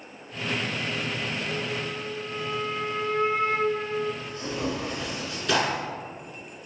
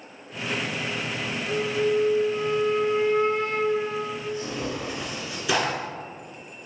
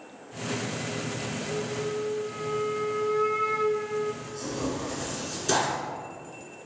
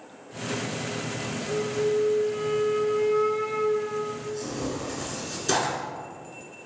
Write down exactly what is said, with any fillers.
(no speech)